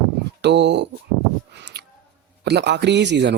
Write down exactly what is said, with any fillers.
तो मतलब आखिरी ही सीज़न